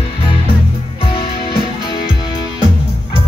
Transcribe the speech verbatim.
(no speech)